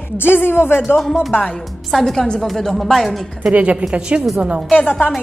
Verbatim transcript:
Desenvolvedor mobile. Sabe o que é um desenvolvedor mobile, Nica? Seria de aplicativos ou não? Exatamente.